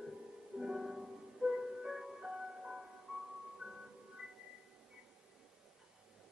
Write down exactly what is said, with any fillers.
(no speech)